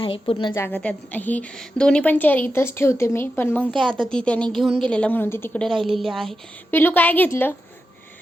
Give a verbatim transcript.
आहे पूर्ण जागा. त्यात ही दोन्ही पण चेअर इथंच ठेवते मी, पण मग काय आता ती त्याने घेऊन गेलेला म्हणून ती तिकडे राहिलेली आहे. पिलू काय घेतलं?